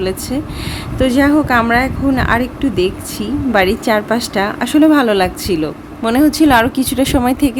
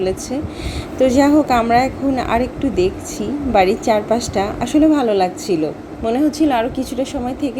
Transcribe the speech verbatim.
বলেছে। তো যাই হোক, আমরা এখন আরেকটু দেখছি বাড়ির চারপাশটা, আসলে ভালো লাগছিল, মনে হচ্ছিল আরও কিছুটা সময় থেকে